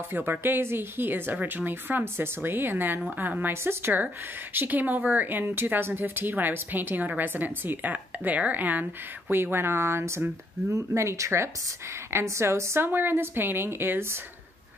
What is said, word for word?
Ralphio Borghese. He is originally from Sicily. And then uh, my sister, she came over in two thousand fifteen when I was painting on a residency at, there, and we went on some many trips. And so somewhere in this painting is